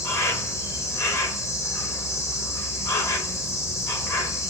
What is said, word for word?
(no speech)